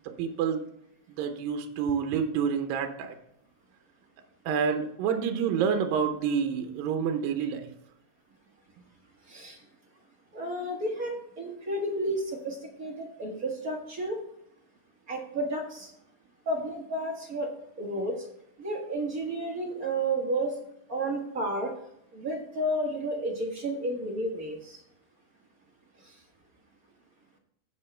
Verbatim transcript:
the people that used to live during that time. And what did you learn about the Roman daily life? Uh, they had incredibly sophisticated infrastructure, aqueducts, public baths, ro- roads. Their engineering uh, was on par with uh, you know Egyptian in many ways.